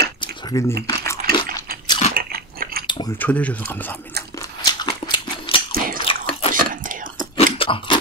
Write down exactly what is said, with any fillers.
설계님 오늘 초대해 주셔서 감사합니다. 내일도 오시면 돼요. 아.